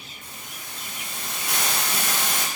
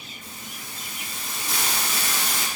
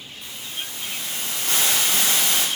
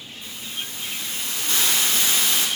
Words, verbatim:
(no speech)